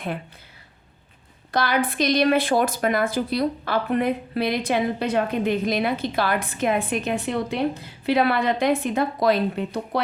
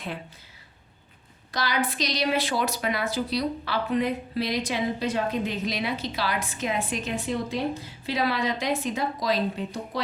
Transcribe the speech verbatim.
है। कार्ड्स के लिए मैं शॉर्ट्स बना चुकी हूँ, आप उन्हें मेरे चैनल पे जाके देख लेना कि कार्ड्स कैसे कैसे होते हैं। फिर हम आ जाते हैं सीधा कॉइन पे। तो